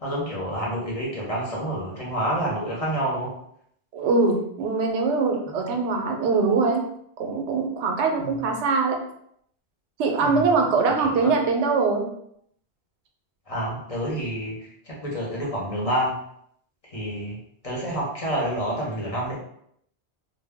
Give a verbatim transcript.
Nó giống kiểu Hà Nội với, kiểu, đang sống ở Thanh Hóa với Hà Nội là khác nhau, đúng không? Ừ, mình nếu mà ở Thanh Hóa ừ, đúng rồi đấy, cũng cũng khoảng cách nó cũng khá Ừm. xa đấy. Thì à, nhưng mà Ừm, cậu đang học thì tiếng Nhật tớ đến đâu rồi? à, tớ thì chắc bây giờ tớ được khoảng N ba, thì tớ sẽ học chắc là đâu đó tầm nửa năm đấy.